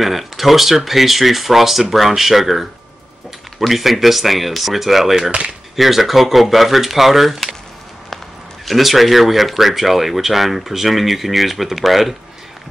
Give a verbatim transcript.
minute. Toaster pastry frosted brown sugar. What do you think this thing is? We'll get to that later. Here's a cocoa beverage powder. And this right here we have grape jelly, which I'm presuming you can use with the bread.